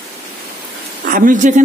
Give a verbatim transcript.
আমি যেখানে